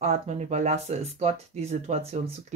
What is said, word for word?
atmen, überlasse es Gott, die Situation zu klären.